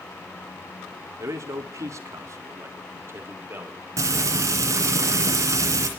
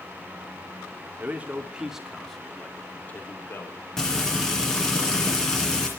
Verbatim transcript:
There is no peace council like the Table Belly.